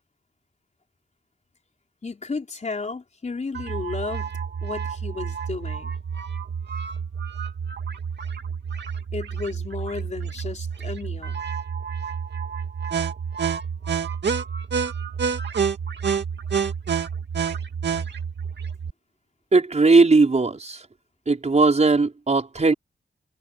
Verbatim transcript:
You could tell he really loved what he was doing. It was more than just a meal. It really was. It was an authentic